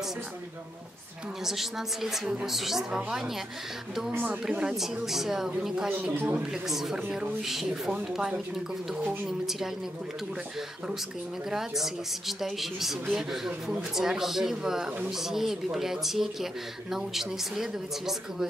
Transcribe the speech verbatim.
За шестнадцать лет своего существования дом превратился в уникальный комплекс, формирующий фонд памятников духовной и материальной культуры русской эмиграции, сочетающий в себе функции архива, музея, библиотеки, научно-исследовательского